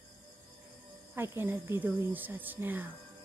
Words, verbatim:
I cannot be doing such now.